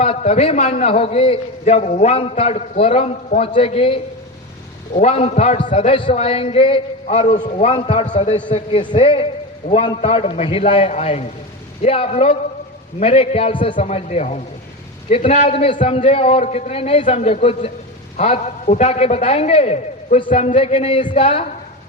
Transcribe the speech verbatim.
तभी मान्य होगी जब वन थर्ड क्वोरम पहुंचेगी, वन थर्ड सदस्य आएंगे और उस वन थर्ड सदस्य के से वन थर्ड महिलाएं आएंगे। ये आप लोग मेरे ख्याल से समझ लिए होंगे। कितने आदमी समझे और कितने नहीं समझे, कुछ हाथ उठा के बताएंगे, कुछ समझे कि नहीं इसका?